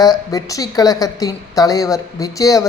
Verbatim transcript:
வெற்றி கழகத்தின் தலைவர் விஜய்